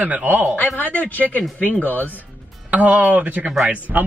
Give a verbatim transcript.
them at all. I've had their chicken fingers. Oh, the chicken fries. Um,